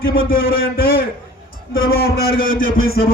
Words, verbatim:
ముఖ్యమంత్రి ఎవరంటే చంద్రబాబు నాయుడు గారు అని చెప్పి